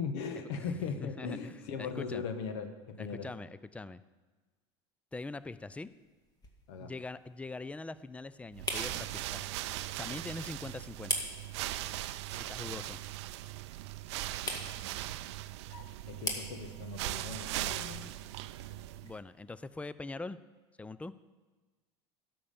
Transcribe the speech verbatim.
cien por ciento de mierda. Escúchame, escúchame. Te doy una pista, ¿sí? Llegar, llegarían a la final ese año. Te doy otra pista. También tienes cincuenta cincuenta. Estás dudoso. Bueno, entonces fue Peñarol, según tú.